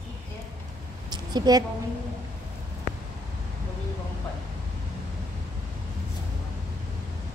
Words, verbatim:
สิบเอ็ด